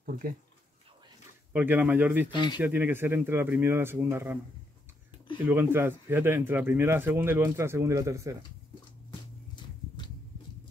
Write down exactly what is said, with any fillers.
¿Por qué? Porque la mayor distancia tiene que ser entre la primera y la segunda rama. Y luego entre la, fíjate, entre la primera y la segunda y luego entre la segunda y la tercera.